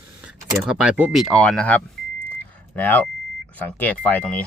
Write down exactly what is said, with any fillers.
เสียบเข้าไปปุ๊บบิดออนนะครับแล้วสังเกตไฟตรงนี้